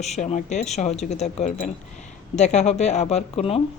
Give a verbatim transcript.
অবশ্যই আমাকে সহযোগিতা করবেন। দেখা হবে আবার কোনো